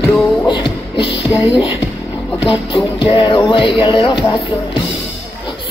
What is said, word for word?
No escape, I got to get away a little faster.